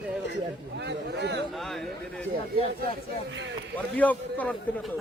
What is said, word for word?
বিয়োগ করার